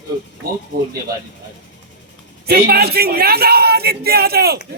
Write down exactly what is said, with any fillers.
बहुत बोलने वाली बात। शिवपाल सिंह यादव, आदित्य यादव।